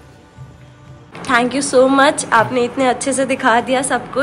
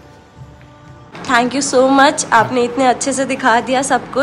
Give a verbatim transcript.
Thank you so much, आपने इतने अच्छे से दिखा दिया सब कुछ।